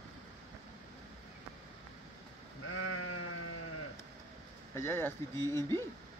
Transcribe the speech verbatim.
Nah. Aja ya S P G ini.